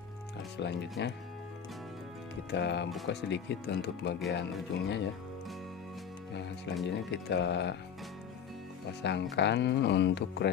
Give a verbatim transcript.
Nah, selanjutnya kita buka sedikit untuk bagian ujungnya ya. Nah, selanjutnya kita pasangkan untuk